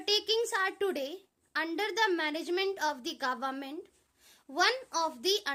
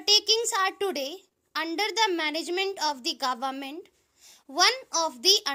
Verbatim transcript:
undertakings are today under the management of the government. One of the